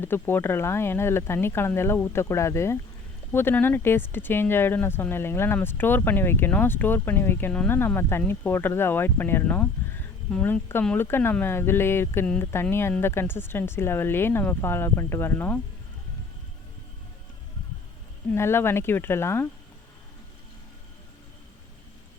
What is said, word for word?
எடுத்து போட்டுடலாம். ஏன்னா இதில் தண்ணி கலந்தெல்லாம் ஊற்றக்கூடாது. ஊற்றினோன்னா டேஸ்ட்டு சேஞ்ச் ஆகிடும். நான் சொன்னேன் இல்லைங்களா, நம்ம ஸ்டோர் பண்ணி வைக்கணும். ஸ்டோர் பண்ணி வைக்கணுன்னா நம்ம தண்ணி போடுறது அவாய்ட் பண்ணிடணும். முழுக்க முழுக்க நம்ம இதில் இருக்க இந்த தண்ணி அந்த கன்சிஸ்டன்சி லெவல்லையே நம்ம ஃபாலோ பண்ணிட்டு வரணும். நல்லா வதக்கி விட்டுறலாம்.